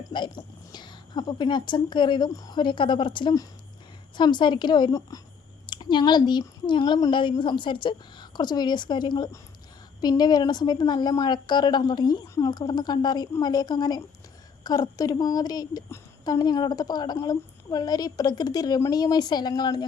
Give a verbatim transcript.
ായിരുന്നു. അപ്പോൾ പിന്നെ അച്ഛൻ കയറിയതും ഒരേ കഥ പറച്ചിലും സംസാരിക്കലും ആയിരുന്നു. ഞങ്ങൾ എന്ത് ചെയ്യും, ഞങ്ങളും ഉണ്ടാതിരുന്ന് സംസാരിച്ച് കുറച്ച് വീഡിയോസ് കാര്യങ്ങൾ. പിന്നെ വരുന്ന സമയത്ത് നല്ല മഴക്കാറിടാൻ തുടങ്ങി. നിങ്ങൾക്ക് അവിടെ നിന്ന് കണ്ടറിയും, മലയൊക്കെ അങ്ങനെ കറുത്തൊരുമാതിരി ആയിട്ട്. അതാണ് ഞങ്ങളുടെ അവിടുത്തെ പാടങ്ങളും. വളരെ പ്രകൃതി രമണീയമായ സ്ഥലങ്ങളാണ്.